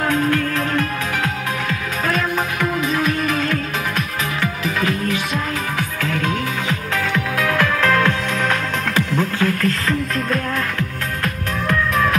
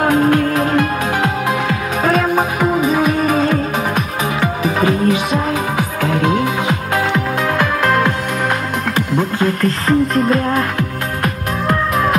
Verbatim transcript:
Прямо у двери. Ты приезжай скорей. Букеты сентября